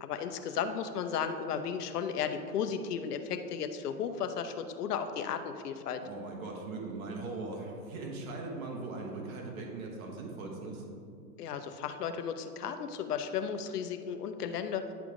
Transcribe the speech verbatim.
Aber insgesamt muss man sagen, überwiegen schon eher die positiven Effekte jetzt für Hochwasserschutz oder auch die Artenvielfalt. Ja, also Fachleute nutzen Karten zu Überschwemmungsrisiken und Gelände